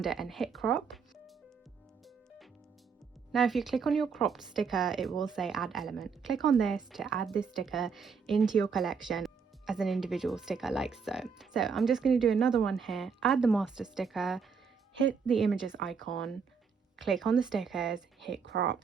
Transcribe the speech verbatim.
and hit crop. Now if you click on your cropped sticker, it will say add element. Click on this to add this sticker into your collection as an individual sticker like so. So I'm just going to do another one here, add the master sticker, hit the images icon, click on the stickers, hit crop,